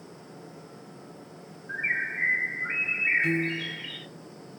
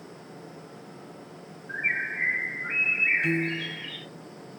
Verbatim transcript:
(no speech)